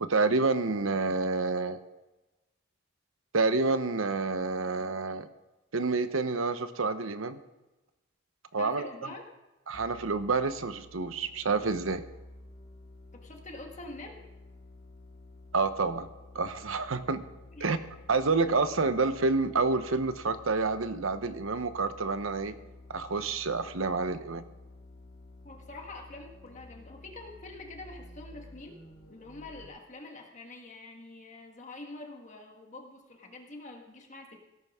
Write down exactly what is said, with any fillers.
وتقريبا آه، تقريبا آه، فيلم ايه تاني اللي انا شفته لعادل امام؟ هو حنف عمل افلام. القبة. انا في القبعة لسه ما شفتوش، مش عارف ازاي. طب شفت القدس والنمر؟ اه طبعا اه طبعا. عايز اقول لك اصلا إن ده الفيلم اول فيلم اتفرجت عليه عادل لعادل امام، وقررت بقى ان انا ايه اخش افلام عادل امام. هو بصراحة أفلامه كلها جامدة، هو في كام فيلم كده بحسهم رخمين اللي هما الأفلام الأخرانية، يعني زهايمر و- وبوبوس والحاجات دي ما بتجيش معايا سكة.